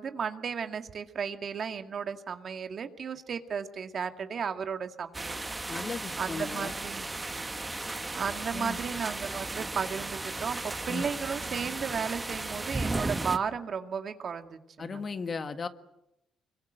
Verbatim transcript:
வந்து Monday, Wednesday, ஃப்ரைடேலாம் என்னோட சமையலு. டியூஸ்டே, தர்ஸ்டே, சாட்டர்டே அவரோட சமையல். நல்ல அந்த விஷயங்க. மாதிரி அந்த ம். மாதிரி நாங்க வந்து பகிர்ந்துக்கிட்டோம். அப்போ ம். பிள்ளைகளும் சேர்ந்து வேலை செய்யும்போது என்னோட பாரம் ரொம்பவே குறைஞ்சிச்சுங்க. அருமைங்க. அதா